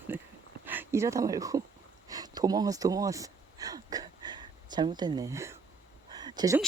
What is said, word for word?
이러다 말고 도망갔어 도망갔어. 잘못됐네. 제정신